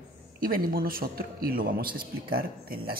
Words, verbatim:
Y venimos nosotros y lo vamos a explicar de la